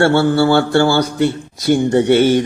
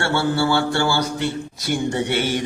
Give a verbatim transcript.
മാത്രമാസ്തി ചിന്ത ചെയ്ത്